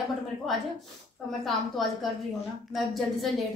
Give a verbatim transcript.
but मेरे को आज तो मैं काम तो आज कर रही हूँ ना, मैं जल्दी से लेट